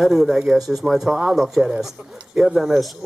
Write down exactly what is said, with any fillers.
Merülleges, és majd ha áll a kereszt, érdemes